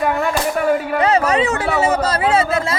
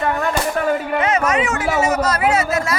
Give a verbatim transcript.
வெடிக்கிறாங்க வழி விடுங்க வீடியோ தெரியல